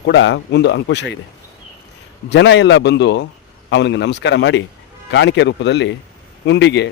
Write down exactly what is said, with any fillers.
ಕೂಡ ಒಂದು ಅಂಕುಶ ಇದೆ. ಜನ ಎಲ್ಲ ಬಂದು ಅವನಿಗೆ ನಮಸ್ಕಾರ ಮಾಡಿ ಕಾಣಿಕೆ ರೂಪದಲ್ಲಿ ಹುಂಡಿಗೆ